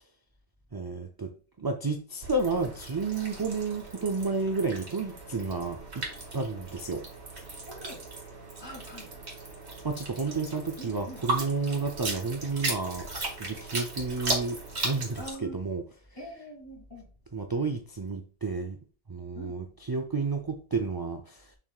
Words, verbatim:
えっと、まあ、実はじゅうごねんほど前ぐらいにドイツには行ったんですよ。まあ、ちょっと本当にその時は子供だったんで、本当に今、記憶ないんですけども、まあ、ドイツに行って、あのー記憶に残ってるのは、